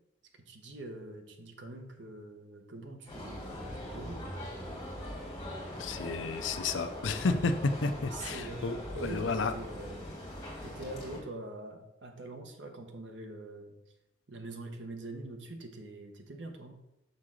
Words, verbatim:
Parce que tu dis, euh, tu dis quand même que, que bon, tu, tu fais bon, quoi. C'est c'est ça. C'est, Bon, euh, ouais, voilà. t'étais, t'étais ado, toi, à, à Talence, là, quand on avait le- la maison avec le mezzanine au-dessus, t'étais, t'étais bien, toi, hein.